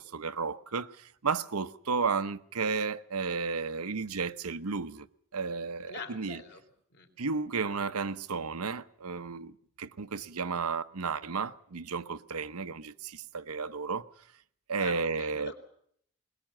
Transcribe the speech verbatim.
che rock, ma ascolto anche eh, il jazz e il blues. Eh, Ah, quindi bello. Mm. più che una canzone, ehm, che comunque si chiama Naima di John Coltrane, che è un jazzista che adoro, Ah, ok. eh,